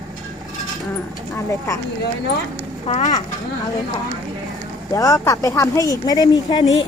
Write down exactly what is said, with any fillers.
อ่าเอาเลยค่ะเลยเนาะค่ะเอาเลยค่ะเดี๋ยวกลับไปทำให้อีกไม่ได้มีแค่นี้